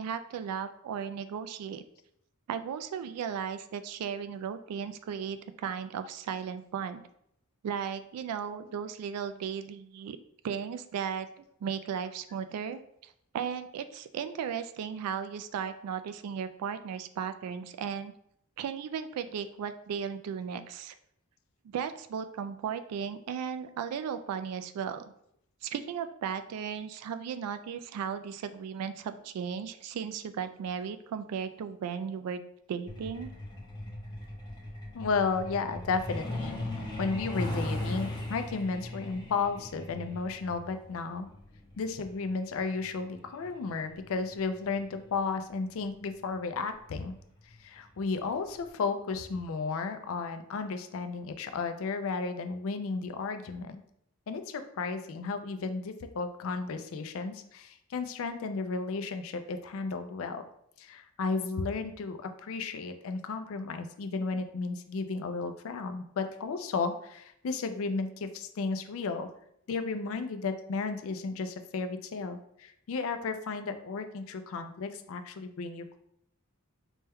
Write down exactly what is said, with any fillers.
have to laugh or negotiate. I've also realized that sharing routines create a kind of silent bond. Like, you know, those little daily things that make life smoother. And it's interesting how you start noticing your partner's patterns and can even predict what they'll do next. That's both comforting and a little funny as well. Speaking of patterns, have you noticed how disagreements have changed since you got married compared to when you were dating? Well, yeah, definitely. When we were dating, arguments were impulsive and emotional, but now disagreements are usually calmer because we've learned to pause and think before reacting. We also focus more on understanding each other rather than winning the argument. And it's surprising how even difficult conversations can strengthen the relationship if handled well. I've learned to appreciate and compromise even when it means giving a little ground. But also, disagreement keeps things real. They remind you that marriage isn't just a fairy tale. Do you ever find that working through conflicts actually bring you